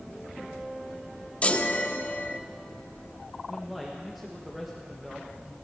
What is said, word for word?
When light, mix it with the rest of the milk.